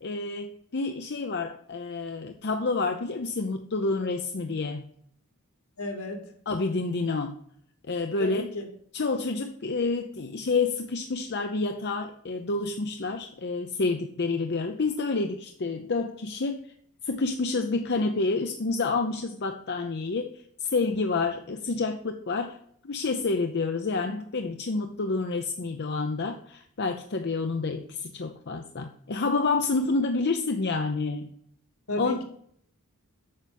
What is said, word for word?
E, Bir şey var, e, tablo var bilir misin? Mutluluğun resmi diye. Evet. Abidin Dino. E, Tabii böyle ki. çoğu çocuk e, şeye sıkışmışlar bir yatağa e, doluşmuşlar e, sevdikleriyle bir arada. Biz de öyleydik işte dört kişi sıkışmışız bir kanepeye üstümüze almışız battaniyeyi. Sevgi var, e, sıcaklık var. Bir şey seyrediyoruz yani benim için mutluluğun resmiydi o anda. Belki tabii onun da etkisi çok fazla. E, Hababam sınıfını da bilirsin yani. Tabii ki. On,